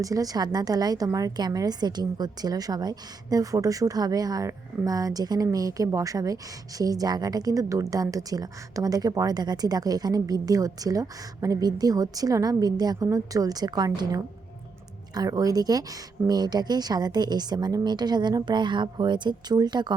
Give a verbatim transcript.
ছিল ছাদনাতলায় তোমার camera setting করছিল সবাই, ফটোশ্যুট হবে আর যেখানে মেয়েকে বসাবে সেই জায়গাটা কিন্তু দুর্দান্ত ছিল, তোমাদেরকে পরে দেখাচ্ছি। দেখো এখানে বৃদ্ধি হচ্ছিল, মানে বৃদ্ধি হচ্ছিল না, বৃদ্ধি এখনও চলছে কন্টিনিউ। আর ওইদিকে মেয়েটাকে সাজাতে এসছে, মানে মেয়েটা সাজানো প্রায় হাফ হয়েছে, চুলটা